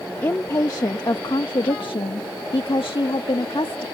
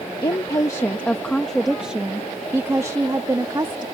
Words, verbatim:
impatient of contradiction because she had been accustomed